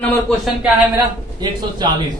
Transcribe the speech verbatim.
Number question क्या है मेरा एक सौ चालीस।